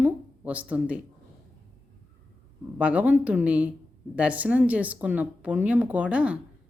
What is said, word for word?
వస్తుంది. భగవంతుణ్ణి దర్శనం చేసుకున్న పుణ్యము కూడా